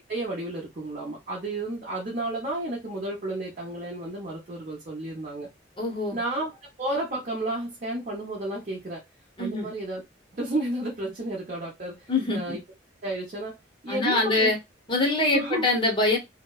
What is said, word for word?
இதய வடிவில இருக்குங்களாமா. அது இருந் அதனால தான் எனக்கு முதல் குழந்தை தங்கலைன்னு வந்து மருத்துவர்கள் சொல்லியிருந்தாங்க. ஓஹோ! நான் வந்து போற பக்கம்லாம் ஸ்கேன் பண்ணும்போதெல்லாம் கேட்கிறேன். அந்த ம்ஹ்ம். மாரி ஏதாவது ஏதாவது பிரச்சனை இருக்கா டாக்டர்? அ இப்ப ஆயிடுச்சுன்னா, ஆனா, எந்த அந்த ஒரு முதல்ல ஏற்பட்ட அந்த பயம்